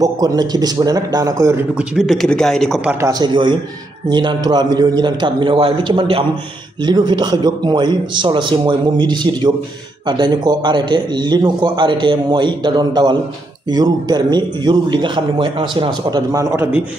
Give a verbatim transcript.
bokkoon na ci bis bu ne nag daana ko yor di dugg ci biir dëkk bi gars yi di ko partagé ak yooyu ñi naan trois millions ñi naan quatre millions waaye lu ci mën di am li nu fi tax a jóg mooy solo si mooy moom mii di Sidy Diop dañu ko arrêté li nu ko arrêté mooy da doon dawal yorul permis yorul li nga xam ne mooy assurance oto bi maanaam oto bi